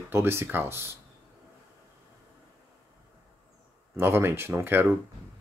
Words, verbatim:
todo esse caos. Novamente, não quero